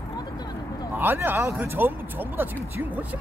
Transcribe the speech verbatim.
아니야 그 전, 전부 다 지금 지금 훨씬